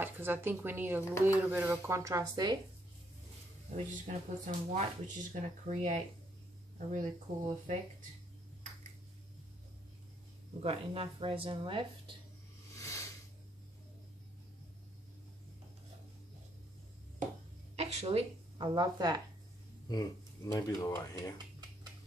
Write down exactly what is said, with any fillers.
because I think we need a little bit of a contrast there. So we're just going to put some white, which is going to create a really cool effect. We've got enough resin left. Actually, I love that. Mm, maybe the light here.